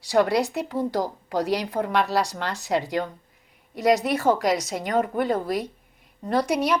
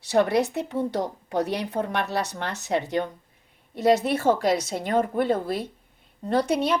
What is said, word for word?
Sobre este punto podía informarlas más Sir John, y les dijo que el señor Willoughby no tenía